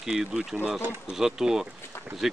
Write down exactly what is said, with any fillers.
які йдуть у нас з АТО, з